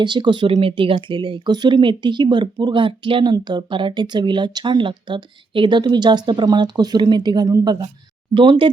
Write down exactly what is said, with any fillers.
अशी कसुरी मेथी घातलेली आहे. कसुरी मेथी ही भरपूर घातल्यानंतर पराठे चवीला छान लागतात. एकदा तुम्ही जास्त प्रमाणात कसुरी मेथी घालून बघा. दोन ते